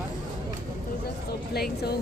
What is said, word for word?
We're just so playing so